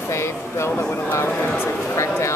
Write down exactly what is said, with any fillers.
faith bill that would allow him to crack down